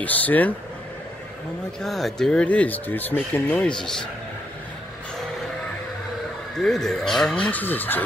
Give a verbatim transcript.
Hey, Sin. Oh my god, there it is, dude. It's making noises. There they are. How much is this, Jake?